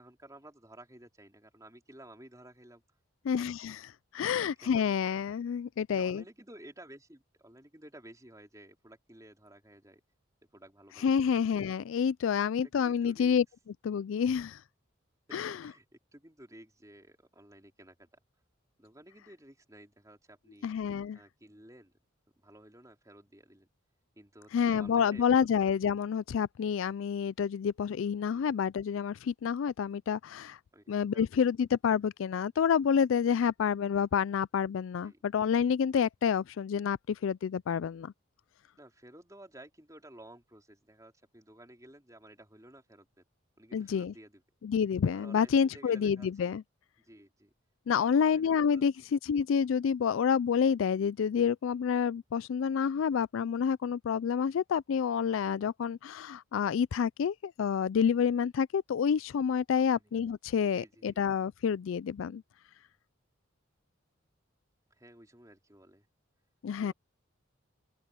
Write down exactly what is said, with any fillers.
এখন কারণ আমরা তো ধরা খাইতে চাই না। কারণ আমি কিনলাম, আমিই ধরা খাইলাম। হ্যাঁ, এটাই। অনলাইনে কিন্তু এটা বেশি অনলাইনে কিন্তু এটা বেশি হয় যে প্রোডাক্ট কিনলে ধরা খাইয়া যায়। যে প্রোডাক্ট ভালো না হ্যাঁ, মন্দ। হ্যাঁ, হ্যাঁ। এই তো আমি এটা তো কিন্তু আমি একটু নিজেরই রিস্ক। এটা করতে ভুগি। একটু কিন্তু রিস্ক যে অনলাইনে কেনাকাটা। দোকানে কিন্তু এটা রিস্ক নাই। দেখা যাচ্ছে আপনি হ্যাঁ। আ কিনলেন, ভালো হইল না ফেরত দিয়া দিলেন। কিন্তু হচ্ছে হ্যাঁ, বলা অনলাইনে এটা বলা যায় যেমন হচ্ছে আপনি আমি এটা যদি পস ই না হয় বা এটা যদি আমার ফিট না হয় তো আমি এটা আমি আ বে ফেরত দিব। ফেরত দিতে পারবো কিনা? তো ওরা বলে দেয় যে হ্যাঁ পারবেন বা পা না পারবেন না। জি। বাট অনলাইনে কিন্তু একটাই অপশন যে না আপনি ফেরত দিতে পারবেন না। না ফেরত দেওয়া যায় কিন্তু ওটা লং প্রসেস। দেখা যাচ্ছে আপনি দোকানে গেলেন যে আমার এটা হইল না ফেরত দেন। উনি কিন্তু জি, ফেরত দিয়ে দিবে। দিয়ে দিবে আর বা অনলাইনে চেঞ্জ নিতে করে গেলে দিয়ে দেখা যাচ্ছে দিবে। জি, জি। না আর অনলাইনে অনলাইনে দেখা আমি যাচ্ছে দেখেছি যে যদি ব ওরা বলেই দেয় যে যদি এরকম আপনার পছন্দ না হয় বা আপনার মনে হয় কোনো প্রবলেম আসে তো আপনি অনলাই যখন আ ই থাকে আ ডেলিভারি ম্যান থাকে তো ওই সময়টায় হুম, আপনি হচ্ছে জি, জি। এটা ফেরত দিয়ে দিবেন। হ্যাঁ, ওই সময় আরকি বলে। হ্যাঁ।